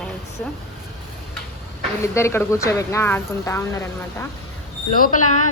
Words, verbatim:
Thanks. వీళ్ళిద్దరు ఇక్కడ కూర్చోబెట్టినా ఆడుకుంటా ఉన్నారనమాట. లోపల